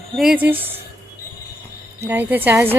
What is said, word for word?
দেখেছিস গাড়িতে চার্জ